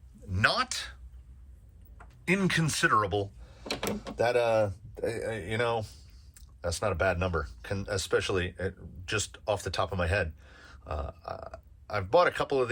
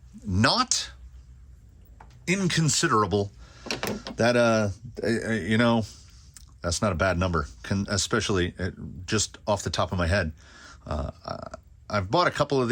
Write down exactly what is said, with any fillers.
not inconsiderable. That, uh, you know, that's not a bad number, Can, especially at, just off the top of my head. Uh, I've bought a couple of these.